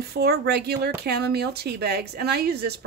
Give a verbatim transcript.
four regular chamomile tea bags, and I use this